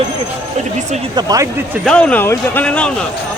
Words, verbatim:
ওই যে বিশ্বজিৎ বাইক দিচ্ছে, যাও না ওই যেখানে নাও না।